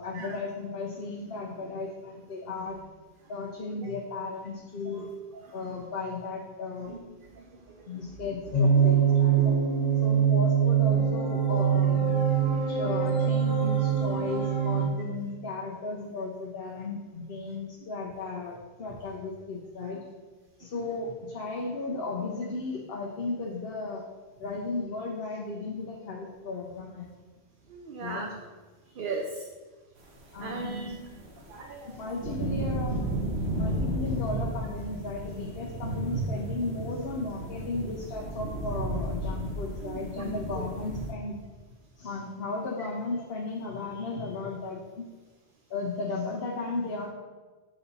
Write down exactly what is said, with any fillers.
advertisement by seeing the advertisement they are torturing their parents to uh, buy that uh, biscuits, chocolates, and so fast food also uh, tra- trains use toys, cartoons, characters is also there, and games to attract to attract those kids, right? So childhood obesity, I think, is the rising worldwide, leading to the health problem. I think, is it? Yeah, yes. And And multi-billion, multi-billion dollar companies, right? The biggest companies spending more on marketing these types of uh, junk foods, right? Than the government spend on how the government spending awareness about that. Uh, the double the time they are